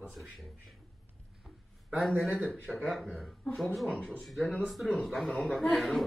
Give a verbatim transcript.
Nasıl bir şeymiş? Ben denedim. Şaka yapmıyorum. Çok zormuş. O sütlerine nasıl duruyorsunuz lan? Ben on dakika dayanamadım.